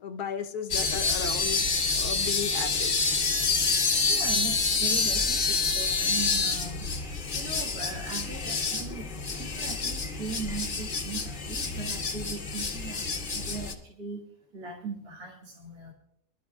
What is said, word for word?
uh, biases that are around uh, being average. Yeah, that's very well put. And uh, you know, uh, average actually, people actually feel nice to think happy, but actually they thinking that they are actually lagging behind somewhere.